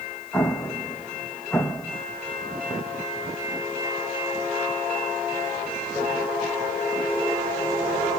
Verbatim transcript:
(no speech)